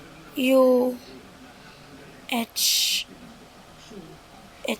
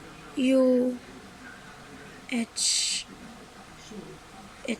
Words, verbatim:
U H